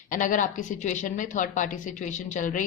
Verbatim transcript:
and अगर आपकी situation में थर्ड पार्टी सिचुएशन चल रही